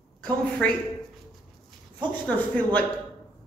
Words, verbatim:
come free. Folks just feel like